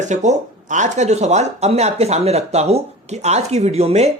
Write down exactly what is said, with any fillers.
दर्शकों, आज का जो सवाल अब मैं आपके सामने रखता हूं कि आज की वीडियो में